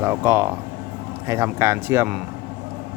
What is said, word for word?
เราก็ให้ทำการเชื่อม